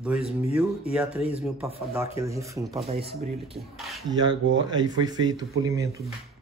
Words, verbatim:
dois mil e a três mil para dar aquele refino, para dar esse brilho aqui. E agora, aí foi feito o polimento